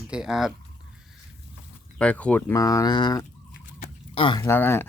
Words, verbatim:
ที่อาร์ตไปขุดมานะฮะอ่ะแล้วไง